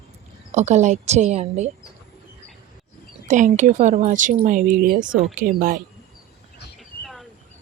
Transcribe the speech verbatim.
ఒక లైక్ చేయండి. Thank you for watching my videos. Okay bye.